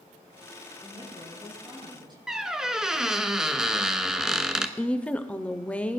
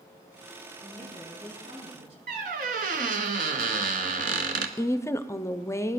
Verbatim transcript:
Even on the way